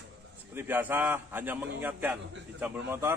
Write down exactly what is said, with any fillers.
Seperti biasa, hanya mengingatkan di Jambul Motor